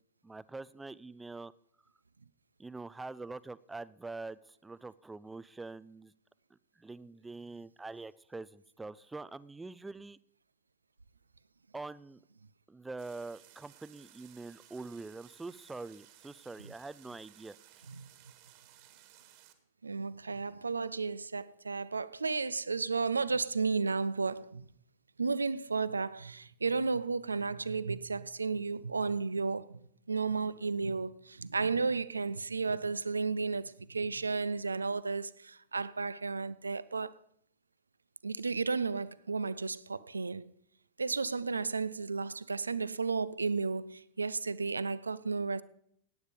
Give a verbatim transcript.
my personal email, you know, has a lot of adverts, a lot of promotions, LinkedIn, AliExpress, and stuff. So I'm usually on the company email always. I'm so sorry, so sorry. I had no idea. Mm, okay, apology accepted. But please, as well, not just me now, but moving further, you don't know who can actually be texting you on your normal email. I know you can see all those LinkedIn notifications and all this advert here and there, but you, you don't know like what might just pop in. This was something I sent last week. I sent a follow up email yesterday and I got no response